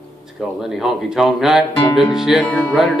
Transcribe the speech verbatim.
It's called Lenny Honky Tonk Night. I'm Dougie Shepherd, writer.